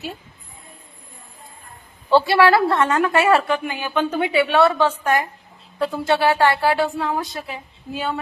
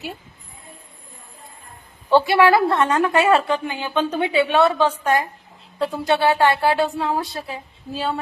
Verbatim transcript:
Okay okay madam, घाला ना, काही हरकत नाहीये, पण तुम्ही टेबलावर बसताय तर तुमच्या गळ्यात आय कार्ड असणं आवश्यक आहे, नियम आहे.